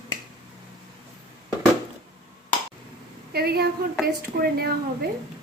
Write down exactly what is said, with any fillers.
এদিকে এখন পেস্ট করে নেওয়া হবে।